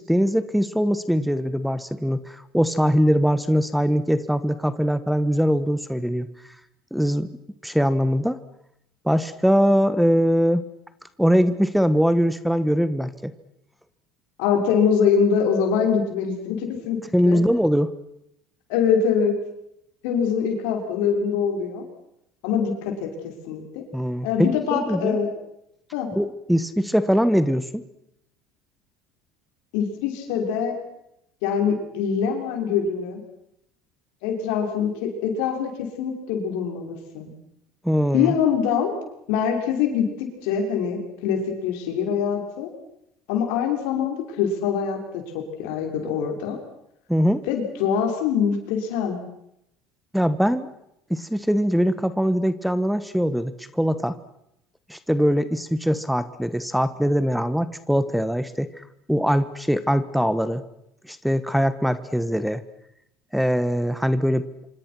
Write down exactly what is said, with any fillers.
Denize kıyısı olması beni cezbediyor Barcelona'nın. O sahilleri, Barcelona sahilinin etrafında kafeler falan güzel olduğu söyleniyor. Şey anlamında. Başka e, oraya gitmişken boğa yürüyüşü falan görürüm belki. Aa, Temmuz ayında o zaman gitmelisin kesinlikle. Temmuz'da mı oluyor? Evet evet. Temmuz'un ilk haftalarında oluyor. Ama dikkat et kesinlikle. Hmm. Yani Peki, bir defa e, bu İsviçre falan ne diyorsun? İsviçre'de yani Leman Gölü'nü etrafını, etrafına kesinlikle bulunmalısın. Hmm. Bir yandan merkeze gittikçe hani klasik bir şehir hayatı ama aynı zamanda kırsal hayat da çok yaygın orada. Hı hı. Ve doğası muhteşem. Ya ben İsviçre deyince benim kafamda direkt canlanan şey oluyordu. Çikolata. İşte böyle İsviçre saatleri. Saatleri de merak var. Çikolataya da işte o Alp şey Alp dağları. İşte kayak merkezleri. Ee, hani böyle